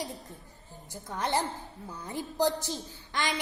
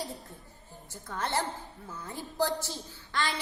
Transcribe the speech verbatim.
எதுக்கு? கொஞ்ச காலம் மாறி போச்சு.